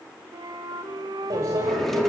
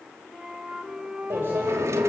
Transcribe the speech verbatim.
(no speech)